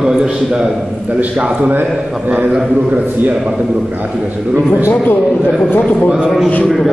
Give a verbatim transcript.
togliersi da, dalle scatole eh, la burocrazia, la parte burocratica. Se loro il contratto, il contratto può entrare in